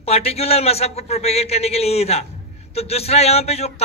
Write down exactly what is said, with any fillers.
Particular मजहब को propagate करने के लिए नहीं था। तो दूसरा यहाँ पे जो